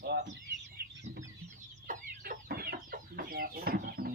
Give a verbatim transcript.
ก็